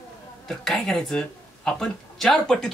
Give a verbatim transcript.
तर काय करायचं, आपण चार पट्टी